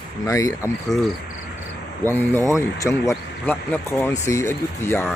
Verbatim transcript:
ในอำเภอวังน้อยจังหวัดพระนครศรีอยุธยา